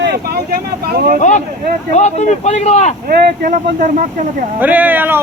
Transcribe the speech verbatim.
तुम्ही पलीकडे त्याला पण धर माग त्याला द्या. अरे याला